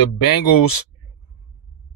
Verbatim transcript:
The Bengals